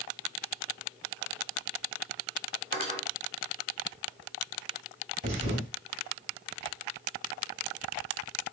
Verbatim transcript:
(no speech)